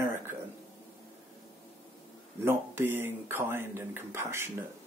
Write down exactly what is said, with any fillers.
American not being kind and compassionate